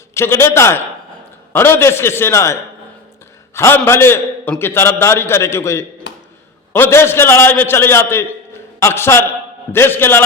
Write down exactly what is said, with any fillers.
क्योंकि नेता है और वो देश की सेना है। हम भले उनकी तरफदारी करें, क्योंकि वो देश के लड़ाई में चले जाते, अक्सर देश के लड़ाई